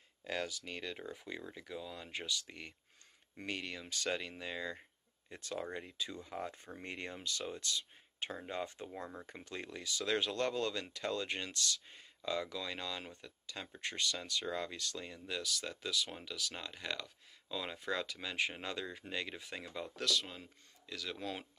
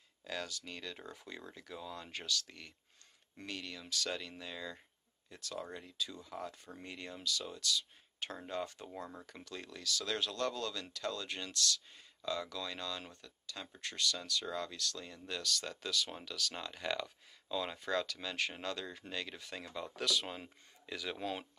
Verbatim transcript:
as needed, or if we were to go on just the medium setting there, it's already too hot for medium, so it's turned off the warmer completely. So there's a level of intelligence uh, going on with a temperature sensor, obviously, in this that this one does not have. Oh, and I forgot to mention another negative thing about this one is it won't